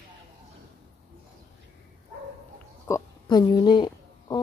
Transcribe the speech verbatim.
kok banyune